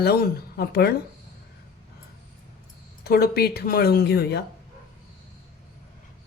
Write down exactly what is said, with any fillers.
लावून आपण थोडं पीठ मळून घेऊया.